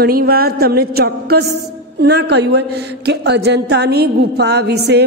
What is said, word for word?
ઘણીવાર તમને ચોક્કસ ના કહ્યું હોય કે અજંતાની ગુફા વિશે